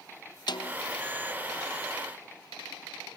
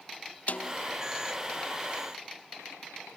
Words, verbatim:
(no speech)